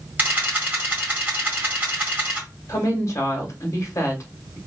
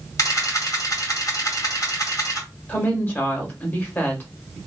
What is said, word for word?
Come in, child, and be fed.